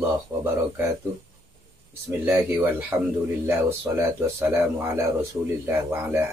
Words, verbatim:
wabarakatuh. Bismillahi walhamdulillah wassalatu wassalamu ala rasulillah wa ala